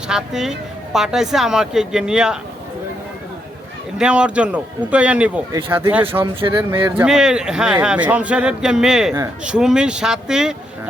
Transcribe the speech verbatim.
সাথী পাঠাইছে আমাকে নিয়ে নেওয়ার জন্য, উঠাইয়া নিব। এই সাথীকে শমশেরের মেয়ের মেয়ে, হ্যাঁ হ্যাঁ শমশেরের মেয়ে সুমি সাথী